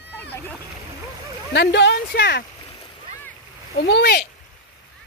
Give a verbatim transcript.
Nandoon siya. Umuwi.